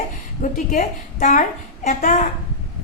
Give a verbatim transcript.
গতিকে তাৰ এটা